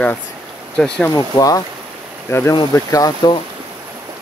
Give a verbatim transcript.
Ragazzi, cioè siamo qua e abbiamo beccato